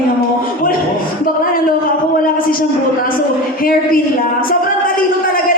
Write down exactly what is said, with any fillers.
mo. Wala, bakla naloka ako, wala kasi siyang buta. So, hairpin lang. Sobrang talino talaga